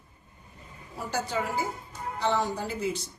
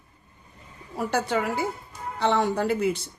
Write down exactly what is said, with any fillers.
ఉంటుంది చూడండి, అలా ఉందండి బీడ్స్.